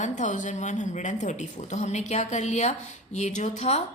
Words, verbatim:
One thousand one hundred and thirty four. तो हमने क्या कर लिया, ये जो था